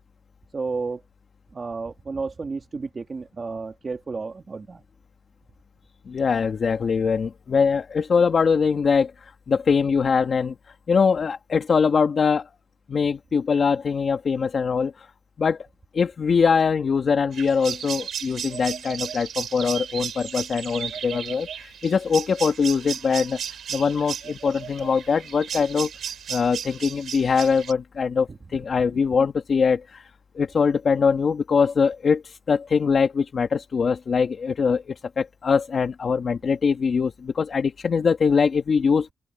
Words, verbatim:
So uh, one also needs to be taken uh, careful of- about that. Yeah, exactly. When when it's all about the thing like the fame you have, and you know, uh, it's all about the make people are thinking you're famous and all. But if we are a user and we are also using that kind of platform for our own purpose and own entertainment purpose, it's just okay for to use it. But the one most important thing about that, what kind of uh, thinking we have and what kind of thing I we want to see it, it's all depend on you, because uh, it's the thing like which matters to us, like it uh, it's affect us and our mentality if we use, because addiction is the thing like if we use